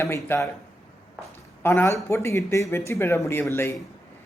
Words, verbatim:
அமைத்தார். ஆனால் போட்டியிட்டு வெற்றி பெற முடியவில்லை.